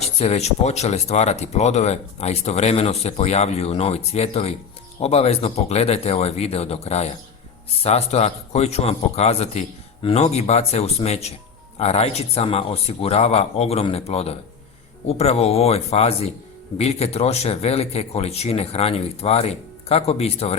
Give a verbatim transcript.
Rajčice već počele stvarati plodove, a istovremeno se pojavljuju novi cvjetovi, obavezno pogledajte ovaj video do kraja. Sastojak koji ću vam pokazati mnogi bacaju u smeće, a rajčicama osigurava ogromne plodove. Upravo u ovoj fazi biljke troše velike količine hranjivih tvari kako bi istovremeno